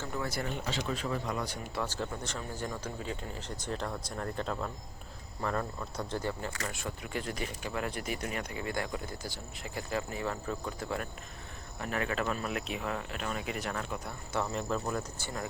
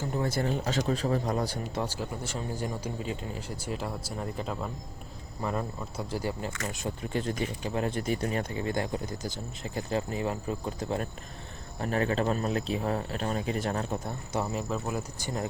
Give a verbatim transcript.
Welcome to my channel. আশা করি সবাই ভালো আছেন। তো আজকে আপনাদের সামনে যে নতুন ভিডিওটি নিয়ে এসেছি এটা হচ্ছে নারী কাটা বান মারণ, অর্থাৎ যদি আপনি আপনার শত্রুকে যদি একেবারে যদি দুনিয়া থেকে বিদায় করে দিতে চান সেক্ষেত্রে আপনি এই বান প্রয়োগ করতে পারেন। আর নারী কাটা বান মারলে কী হয় এটা অনেকেরই জানার কথা, তো আমি একবার বলে দিচ্ছি নারী